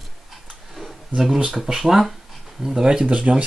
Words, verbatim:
Загрузка пошла. Ну, давайте дождемся.